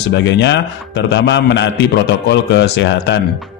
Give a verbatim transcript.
sebagainya, terutama menaati protokol kesehatan.